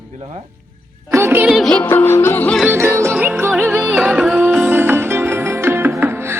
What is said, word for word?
দিলাম হ্যাঁ বুকের ভিতর মোহর করবে আগুন